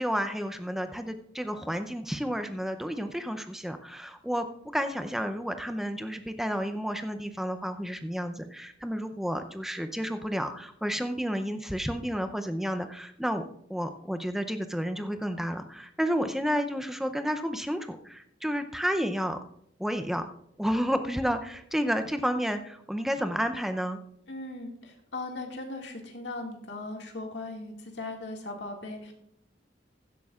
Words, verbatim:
用啊，还有什么的，它的这个环境气味儿什么的都已经非常熟悉了。我不敢想象，如果他们就是被带到一个陌生的地方的话，会是什么样子。他们如果就是接受不了，或者生病了，因此生病了或怎么样的，那我我觉得这个责任就会更大了。但是我现在就是说跟他说不清楚，就是他也要，我也要，我我不知道这个这方面我们应该怎么安排呢？嗯，哦，那真的是听到你刚刚说关于自家的小宝贝